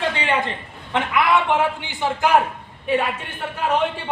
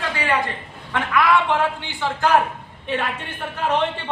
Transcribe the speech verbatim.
અને આ ભારતની સરકાર એ રાજ્યની સરકાર હોય કે